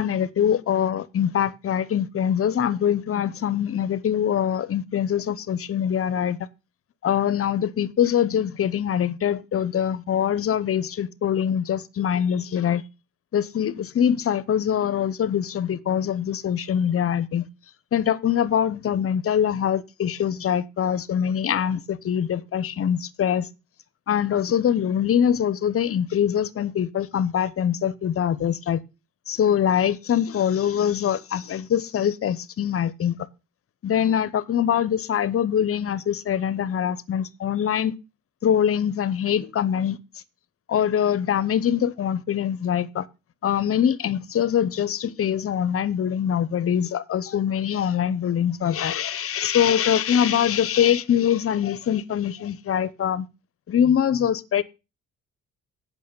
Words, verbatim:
negative uh, impact, right? Influences. I'm going to add some negative uh, influences of social media, right? Uh, now the people are just getting addicted to the hordes of wasted scrolling just mindlessly, right? The sleep, the sleep cycles are also disturbed because of the social media, I think. When talking about the mental health issues like uh, so many anxiety, depression, stress, and also the loneliness also they increases when people compare themselves to the others, right? So likes and followers or affect the self-esteem, I think. Then uh, talking about the cyberbullying, as you said, and the harassments, online trollings and hate comments, or uh, damaging the confidence. Like uh, uh, many youngsters are just to face online bullying nowadays. Uh, so many online bullying are there. So talking about the fake news and misinformation, like um, rumors or spread